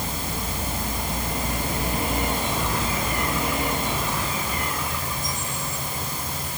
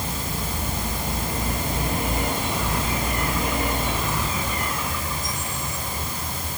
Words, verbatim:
(no speech)